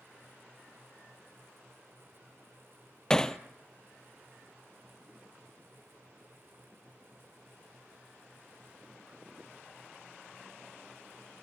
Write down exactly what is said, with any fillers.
(no speech)